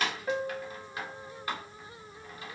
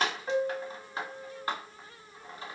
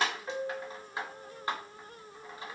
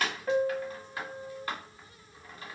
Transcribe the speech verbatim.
(no speech)